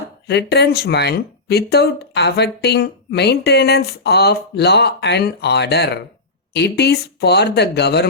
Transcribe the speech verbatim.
retrenchment without affecting maintenance of law and order. It is for the government